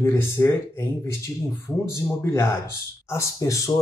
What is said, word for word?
Envelhecer é investir em fundos imobiliários. As pessoas